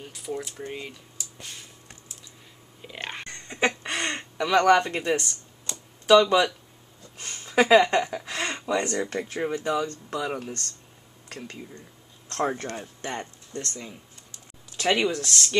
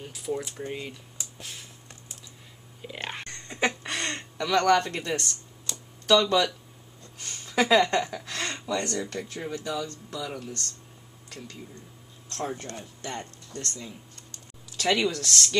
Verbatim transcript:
fourth grade. Yeah. I'm not laughing at this. Dog butt. Why is there a picture of a dog's butt on this computer? Hard drive. That. This thing. Teddy was a skip.